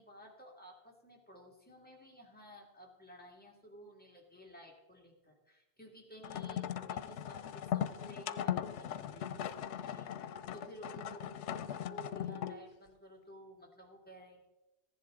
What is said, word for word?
बार तो आपस में पड़ोसियों में भी यहाँ अब लड़ाइयाँ शुरू होने लगी है लाइट को लेकर, क्योंकि कहीं देखिए सबके सब एक तो फिर वो वो यहाँ लाइट बंद करो तो मतलब वो कह रहे हैं